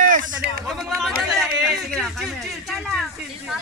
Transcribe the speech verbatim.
Huwag magmamadali. Chill, chill, chill, chill, chill.